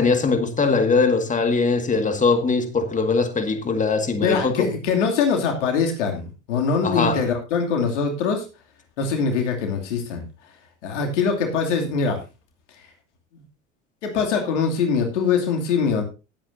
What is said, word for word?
se me gusta la idea de los aliens y de las ovnis porque lo veo en las películas y me Mira, dejo... que, que no se nos aparezcan o no Ajá, interactúan con nosotros, no significa que no existan. Aquí lo que pasa es, mira, ¿qué pasa con un simio? Tú ves un simio.